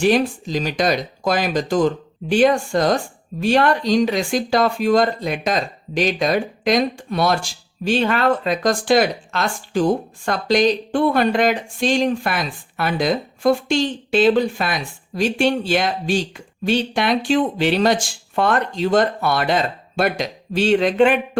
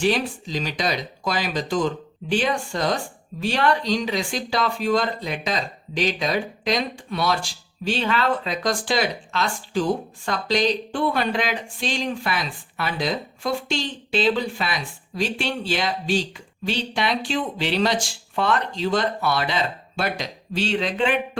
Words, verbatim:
James Limited, Coimbatore. Dear sirs, we are in receipt of your letter dated tenth March. We have requested us to supply two hundred ceiling fans and fifty table fans within a week. We thank you very much for your order, but we regret to